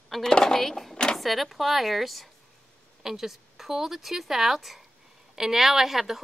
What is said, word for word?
I'm going to take a set of pliers and just pull the tooth out, and now I have the